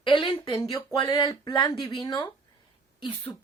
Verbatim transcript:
Él entendió cuál era el plan divino y su